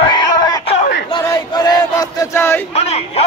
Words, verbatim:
লড়াই করে বাঁচতে চাই।